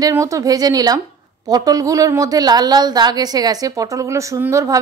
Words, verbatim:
এর মতো ভেজে নিলাম। পটলগুলোর মধ্যে লাল লাল দাগ এসে গেছে, পটলগুলো সুন্দরভাবে